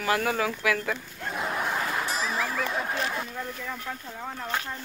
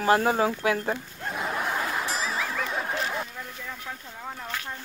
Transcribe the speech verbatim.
Más no lo encuentra. Su nombre está aquí, los senegalés llegan panza, la van a bajar.